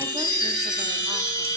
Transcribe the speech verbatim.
Welcome and so very awesome.